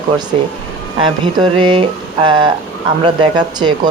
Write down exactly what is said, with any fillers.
করছি ভিতরে আমরা দেখাচ্ছে